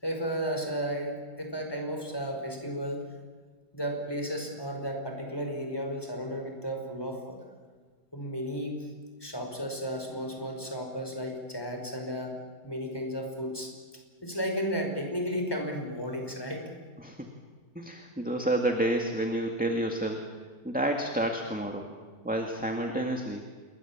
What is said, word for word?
If a, if a time of uh, festival, the places or that particular area will surrounded with the full of many shops, as uh, small small shoppers like chats and uh, many kinds of foods. It's like an uh, technically come in mornings, right? Those are the days when you tell yourself, Dad starts tomorrow, while simultaneously